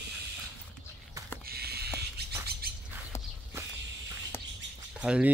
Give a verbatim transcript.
달리